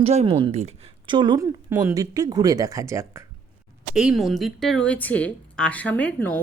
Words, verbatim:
মৃত্যুঞ্জয় মন্দির। চলুন মন্দিরটি ঘুরে দেখা যাক। এই মন্দিরটা রয়েছে আসামের নও